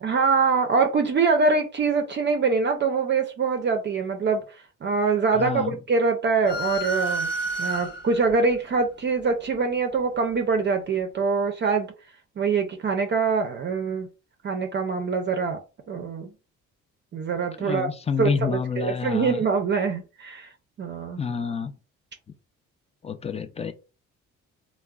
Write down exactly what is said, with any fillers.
हाँ, और कुछ भी अगर एक चीज अच्छी नहीं बनी ना तो वो वेस्ट बहुत जाती है, मतलब अ, ज्यादा का हाँ। बच के रहता है, और अ, अ, कुछ अगर एक आध चीज अच्छी बनी है तो वो कम भी पड़ जाती है, तो शायद वही है कि खाने का अ, खाने का मामला जरा अ, जरा थोड़ा अब सोच संगीन समझ मामला के है, संगीन हाँ। मामला है। हाँ। हाँ, वो तो रहता है।